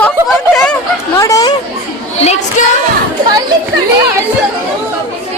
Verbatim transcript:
ನೋಡಿ ನೆಕ್ಸ್ಟ್